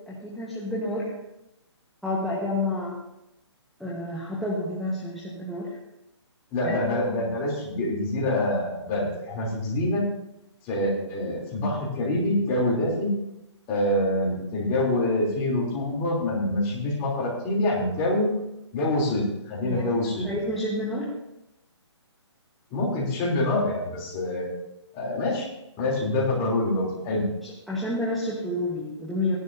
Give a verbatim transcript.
اكيد هشب نور او بقى هضبوا هناك هشب نور. لا لا لا بلاش جزيره برد، احنا في جزيره في في البحر الكاريبي، جو دافي، الجو فيه رطوبه، ما تشبيش مطره كتير، يعني جو جو صيف، خلينا جو صيف. عايز نشب نار؟ ممكن تشب نار يعني، بس ماشي ماشي، ده ضروري برضه. حلو عشان بنشف هدومي هدومي